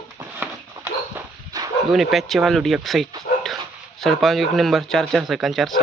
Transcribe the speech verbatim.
दोन्ही पॅचचे वालोडी एक साईड साडेपाच एक नंबर चार चार सेकंड चार